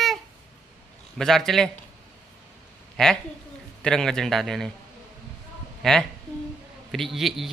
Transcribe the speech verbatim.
बाजार चले हैं तिरंगा झंडा लेने हैं फिर ये